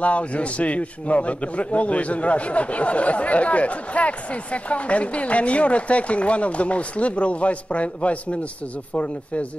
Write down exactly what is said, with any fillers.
allows the execution no, like, the, the, always the, in Russia. But with regard okay. to taxes, accountability. And, and you're attacking one of the most liberal vice, vice ministers of foreign affairs